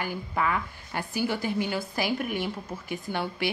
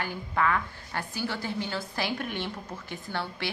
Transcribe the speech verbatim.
limpar. Assim que eu termino, eu sempre limpo, porque senão eu perco